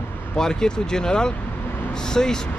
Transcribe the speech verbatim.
parchetul general să-i